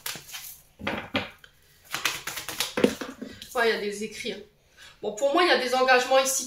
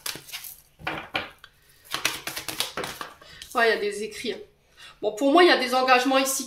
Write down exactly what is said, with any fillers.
Ouais, il y a des écrits. Bon, pour moi, il y a des engagements ici